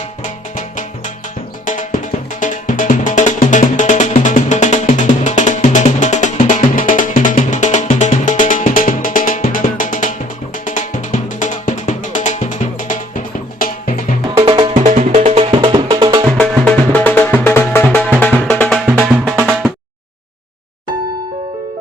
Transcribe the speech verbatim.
(no speech)